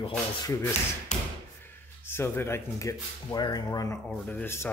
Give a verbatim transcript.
haul through this so that I can get wiring run over to this side.